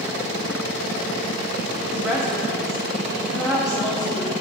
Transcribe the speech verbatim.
residents, perhaps also